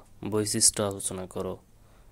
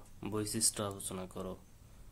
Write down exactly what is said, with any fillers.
বৈশিষ্ট্য আলোচনা করো।